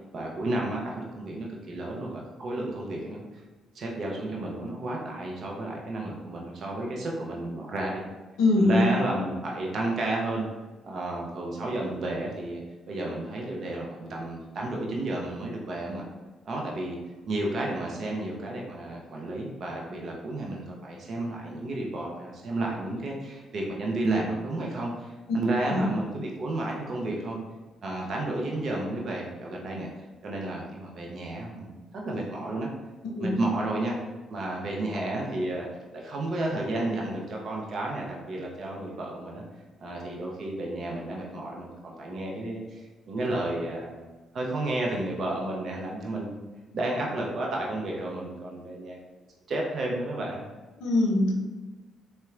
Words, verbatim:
Và cuối năm á, áp lực công việc nó cực kỳ lớn luôn và khối lượng công việc nó sếp giao xuống cho mình nó quá tải so với lại cái năng lực của mình, so với cái sức của mình bỏ ra đi. Thành ra Ừm. á là mình phải tăng ca hơn, ờ, thường sáu giờ mình về á thì bây giờ mình thấy đều đều là tầm tám rưỡi chín giờ mình mới được về hông à. Đó, tại vì nhiều cái để mà xem, nhiều cái để mà quản lý và đặc biệt là cuối ngày mình còn phải xem lại những cái report và xem lại những cái việc mà nhân viên làm nó có đúng hay không. Thành ra á là Ừm. mình cứ bị cuốn mãi với công việc thôi, ờ, tám rưỡi chín giờ mình mới về dạo gần đây nè, cho nên là khi mà về nhà á, ừm, rất là mệt mỏi luôn á. Mệt Ừm. mỏi rồi nha, mà về nhà á thì, ờ, lại không có thời gian dành được cho con cái nè, đặc biệt là cho người vợ của mình á. Ờ, thì đôi khi về nhà mình đang mệt mỏi, mình còn phải nghe cái những cái lời, à, hơi khó nghe từ người vợ mình nè, làm cho mình đang áp lực quá tải công việc rồi mình còn về nhà stress thêm nữa đó bạn. Ừm.